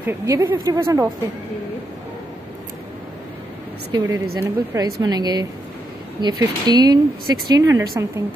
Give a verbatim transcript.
ये भी fifty percent of है। इसके बड़े रिजनेबल प्राइस बनेंगे। ये फिफ्टीन सिक्सटीन हंड्रेड समथिंग